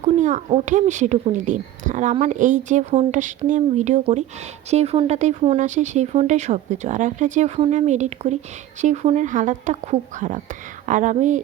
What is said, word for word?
টুকুনি ওঠে আমি সেটুকুনি দিই। আর আমার এই যে ফোনটা নিয়ে আমি ভিডিও করি সেই ফোনটাতেই ফোন আসে, সেই ফোনটাই সব কিছু। আর একটা যে ফোনে আমি এডিট করি সেই ফোনের হালাতটা খুব খারাপ। আর আমি